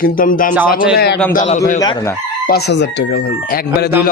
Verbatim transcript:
কিন্তু আমি দাম চাবো না, একদম দুই লাখ পাঁচ হাজার টাকা ভাই, একবারে দুই